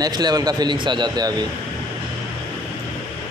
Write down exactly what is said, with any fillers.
Next level का feelings आ जाते हैं अभी।